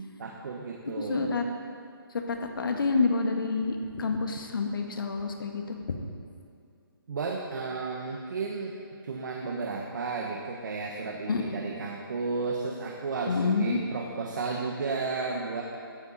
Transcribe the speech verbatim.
takut gitu. Surat surat apa aja yang dibawa dari kampus sampai bisa lolos kayak gitu? Baik, uh, mungkin cuman beberapa gitu, kayak surat izin dari kampus, terus aku harus bikin proposal juga buat